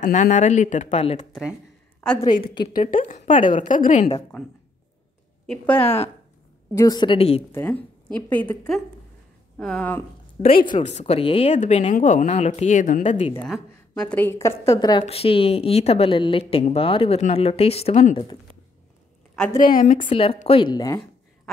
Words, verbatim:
ನಾನು ಅரை ಲೀಟರ್ ಪಾಲು ಇರ್ತಾರೆ ಆದರೆ ಇದಕ್ಕಿಟ್ಟಿಟ್ಟು ಪಾಡೆವರ್ಕ ಗ್ರೈಂಡ್ ಹಾಕ್ಕೊಂಡು ಇಪ್ಪ ಜ್ಯೂಸ್ ರೆಡಿ ಇತ್ತು. ಇಪ್ಪ ಇದಕ್ಕೆ ಡ್ರೈ ಫ್ರೂಟ್ಸ್ ಕೊರಿಯೇ ಏದು ಬೇನೆಂಗು ಅವು ನಾಲ್ಕು ಏದುಂಡದಿದ ಮಾತ್ರ ಈ ಕರ್ತ ದ್ರಾಕ್ಷಿ ಈತ ಬಲೆಲ್ಲ ಇಟ್ಟೆಂಗೆ ಬಾರಿ ಬರ್ನಲ್ಲೋ ಟೇಸ್ಟ್ ಬಂದದ್ದು. ಆದರೆ ಮಿಕ್ಸಿಲರ್ ಕೊಯ್ಲೆ